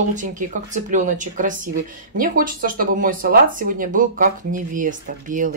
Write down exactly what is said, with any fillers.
желтенький, как цыпленочек, красивый. Мне хочется, чтобы мой салат сегодня был как невеста, белый.